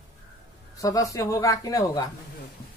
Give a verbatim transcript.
सदस्य होगा कि नहीं होगा?